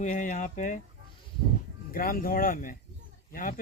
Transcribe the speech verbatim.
हुए हैं यहाँ पे ग्राम धौड़ा में। यहाँ पे